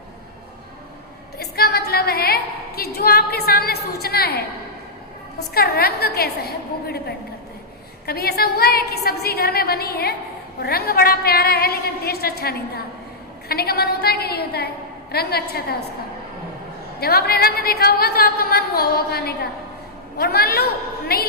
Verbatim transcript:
तो इसका मतलब है कि जो आपके सामने सूचना है उसका रंग कैसा है वो भी डिपेंड करता है। कभी ऐसा हुआ है कि सब्जी घर में बनी है और रंग बड़ा प्यारा है लेकिन टेस्ट अच्छा नहीं था, खाने का मन होता है कि नहीं होता है? रंग अच्छा था उसका, जब आपने रंग देखा होगा तो आपका मन हुआ होगा खाने का, और मान लो नहीं